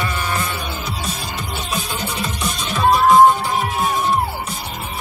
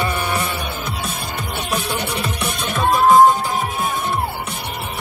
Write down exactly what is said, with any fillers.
(no speech)